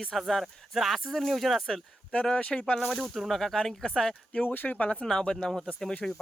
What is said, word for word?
तीस हजार जर असं जर नियोजन असेल तर शेळीपालनामध्ये उतरू नका, कारण की कसं आहे ते शेळीपालनाचं नाव बदनाम होत असते. मग शेळीपालन